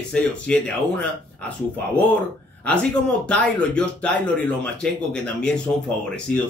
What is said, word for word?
seis o siete a una a su favor. Así como Taylor, Josh Taylor y Lomachenko, que también son favorecidos.